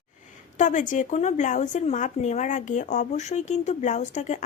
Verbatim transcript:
তবে যে কোনো ব্লাউজের মাপ নেওয়ার আগে অবশ্যই কিন্তু ব্লাউজটাকে